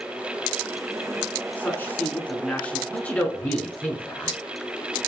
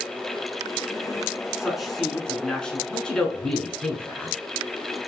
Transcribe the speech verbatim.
Such few international... But you don't really think that.